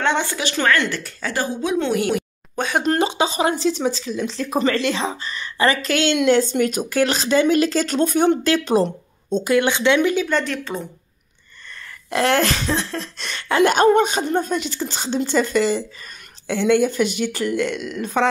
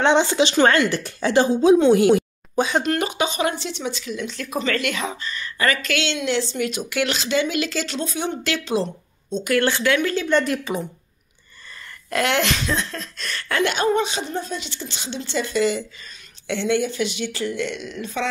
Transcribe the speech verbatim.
على راسك اشنو عندك، هذا هو المهم. واحد النقطه اخرى نسيت ما تكلمت لكم عليها، راه كاين سميتو كاين الخدامين اللي كيطلبوا فيهم الدبلوم وكاين الخدامين اللي بلا دبلوم. آه انا اول خدمه فاش كنت خدمتها في هنايا فاش جيت لفرنسا